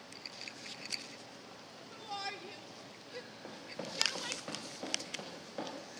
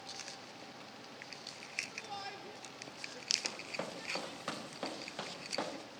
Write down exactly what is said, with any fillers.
(no speech)